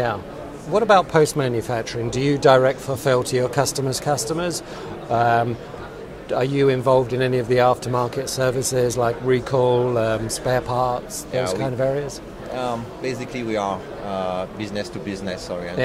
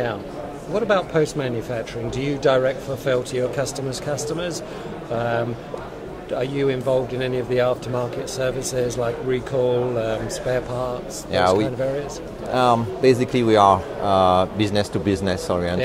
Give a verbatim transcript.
Now, what about post-manufacturing? Do you direct fulfill to your customers' customers? Um, are you involved in any of the aftermarket services like recall, um, spare parts, those yeah, we, kind of areas? Um, basically, we are uh, business to business oriented.